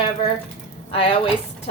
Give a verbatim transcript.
Whatever. I always tell